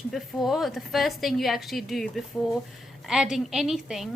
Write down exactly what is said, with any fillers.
before, the first thing you actually do before adding anything